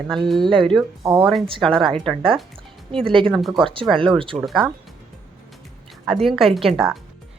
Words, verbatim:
നല്ലൊരു ഓറഞ്ച് കളറായിട്ടുണ്ട്. ഇനി ഇതിലേക്ക് നമുക്ക് കുറച്ച് വെള്ളം ഒഴിച്ചു കൊടുക്കാം. അധികം കരിക്കണ്ട.